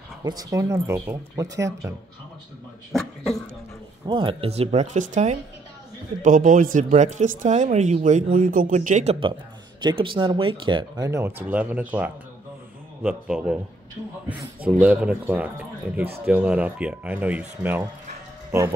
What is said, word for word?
What's going on, Bobo? What's happening? What? Is it breakfast time? Bobo, is it breakfast time? Or are you waiting? Will you go get Jacob up? Jacob's not awake yet. I know, it's eleven o'clock. Look, Bobo. It's eleven o'clock, and he's still not up yet. I know you smell. Bobo.